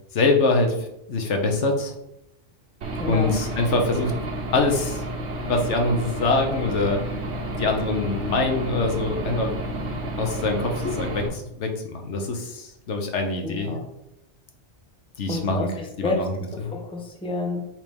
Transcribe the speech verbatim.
selber halt f sich verbessert und Genau. einfach versucht, alles, was die anderen sagen oder die anderen meinen oder so, einfach aus seinem Kopf sozusagen wegz wegzumachen. Das ist, glaube ich, eine Idee Ja. die ich Und machen auf k sich die man machen selbst zu könnte. fokussieren.